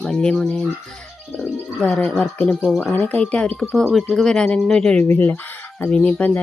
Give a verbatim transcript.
വലിയ മോനെ വേറെ വർക്കിന് പോകും. അങ്ങനെയൊക്കെ ആയിട്ട് അവർക്കിപ്പോൾ വീട്ടിലേക്ക് വരാൻ തന്നെ ഒരു ഒഴിവില്ല. അപ്പം ഇനിയിപ്പോൾ എന്താ